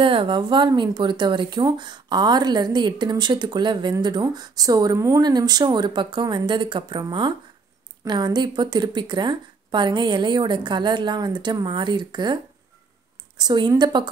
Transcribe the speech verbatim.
வவ்வால் மீன் பொறுத்த வரைக்கும் ஆறுல இருந்து எட்டு நிமிஷத்துக்குள்ள வெந்துடும். ஸோ ஒரு மூணு நிமிஷம் ஒரு பக்கம் வெந்ததுக்கு அப்புறமா நான் வந்து இப்போ திருப்பிக்கிறேன். பாருங்க இலையோட கலர்லாம் வந்துட்டு மாறி இருக்கு. ஸோ இந்த பக்கம்